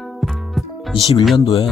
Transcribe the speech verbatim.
이십일 년도에